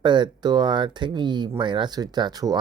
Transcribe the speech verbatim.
เปิดตัวเทคโนโลยีใหม่ล่าสุดจาก True